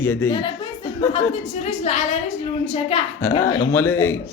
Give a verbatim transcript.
يدي. انا كويس انه ما حطيتش رجل على رجل وانشكحت. اه امال ايه؟